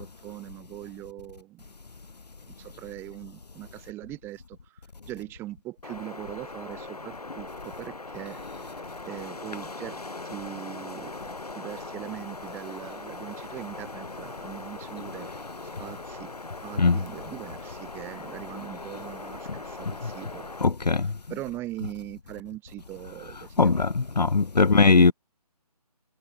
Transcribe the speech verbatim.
bottone, ma voglio, non saprei, un, una casella di testo, già lì c'è un po' più di lavoro da fare, soprattutto perché eh, poi certi diversi elementi del, di un sito internet hanno misure, spazi, padding mm. diversi che arrivano un po' a scassare il sito. Ok. Però noi faremo un sito che si chiama... Vabbè, no, per me